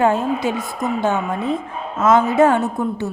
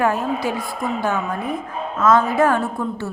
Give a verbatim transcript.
అభిప్రాయం తెలుసుకుందామని ఆవిడ అనుకుంటుంది.